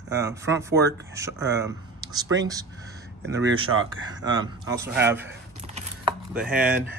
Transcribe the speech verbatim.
uh, front fork um, springs and the rear shock. Um, I also have the head